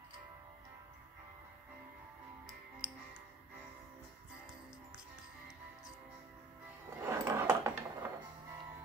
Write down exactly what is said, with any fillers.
(no speech)